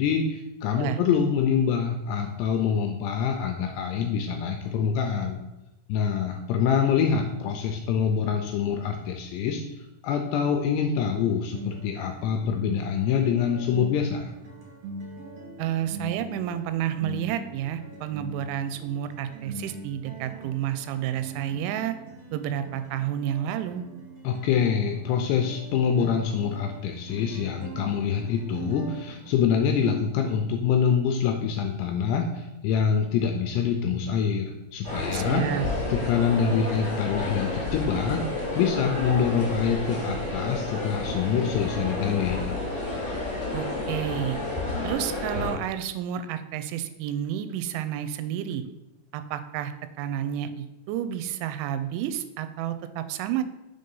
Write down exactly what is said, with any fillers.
Jadi, kamu Nah, perlu menimba atau memompa agar air bisa naik ke permukaan. Nah, pernah melihat proses pengeboran sumur artesis atau ingin tahu seperti apa perbedaannya dengan sumur biasa? eee, saya memang pernah melihat ya pengeboran sumur artesis di dekat rumah saudara saya beberapa tahun yang lalu. Oke, proses pengeboran sumur artesis yang kamu lihat itu sebenarnya dilakukan untuk menembus lapisan tanah yang tidak bisa ditembus air, supaya Siap. tekanan dari air tanah yang terjebak bisa mendorong air ke atas setelah sumur selesai digali. Oke. Terus kalau air sumur artesis ini bisa naik sendiri, apakah tekanannya itu bisa habis atau tetap sama?